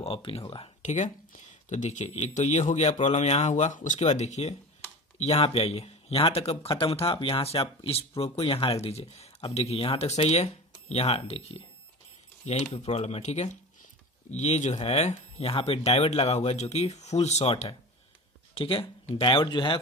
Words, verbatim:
Of इन होगा। ठीक है, तो देखिए एक तो ये हो गया प्रॉब्लम यहाँ हुआ। उसके बाद देखिए यहाँ पे आइए, यहाँ तक अब खत्म था। अब यहाँ से आप इस प्रोब को यहाँ रख दीजिए। अब देखिए यहाँ तक सही है, यहाँ देखिए यहीं पे प्रॉब्लम है। ठीक है, ये जो है यहाँ पे डायोड लगा हुआ है जो कि फुल शॉर्ट है। ठीक है, डायोड जो है